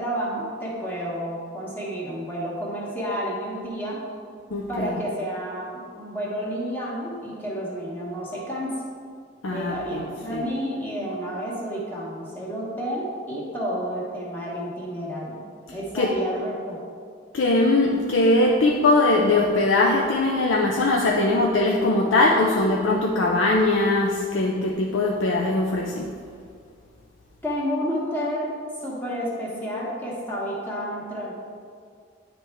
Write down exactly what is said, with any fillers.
trabajo, te puedo conseguir un vuelo comercial en el día para que Ok. sea un vuelo liviano y que los niños no se cansen. Ah, Llegarían perfecto. allí y de una vez ubicamos el hotel y todo el tema del itinerario. Estaría ¿Qué, reto. qué, mm, qué tipo de, de hospedaje tienen en el Amazonas? O sea, ¿tienen hoteles como tal o son de pronto cabañas? ¿Qué, qué tipo de hospedaje ofrecen? Tengo un hotel súper especial que está ubicado entre